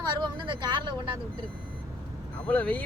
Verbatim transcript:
வருவோம்னு இந்த கார்ல கொண்டாந்து விட்டுருக்கு. அவ்வளவு வெயில்